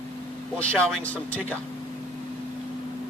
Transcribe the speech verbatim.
or showing some ticker.